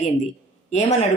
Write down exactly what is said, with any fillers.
అడిగింది. ఏమని